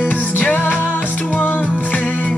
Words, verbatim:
There's just one thing